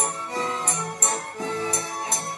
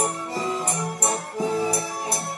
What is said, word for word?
(no speech)